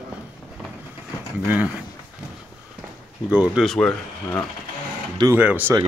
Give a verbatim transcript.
And then we go this way. Now, we do have a second